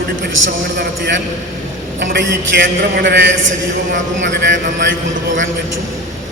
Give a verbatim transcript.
പരിശ്രമങ്ങൾ നടത്തിയാൽ നമ്മുടെ ഈ കേന്ദ്രം വളരെ സജീവമാകും, അതിനെ നന്നായി കൊണ്ടുപോകാൻ പറ്റും.